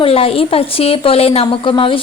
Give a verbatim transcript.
ഈ പക്ഷിയെ പോലെ നമുക്കും ആവശ്യം